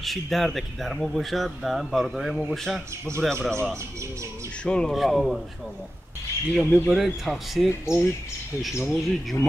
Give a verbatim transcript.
چی درده که در ما باشد در برادرای ما باشد ببره بروا انشالله را دیگه میبره تقصیر او پیشنماز جمعه